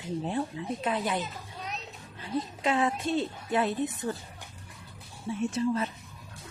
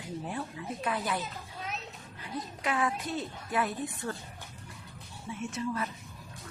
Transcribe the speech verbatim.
ถึงแล้วนาฬิกาใหญ่นาฬิกาที่ใหญ่ที่สุดในจังหวัด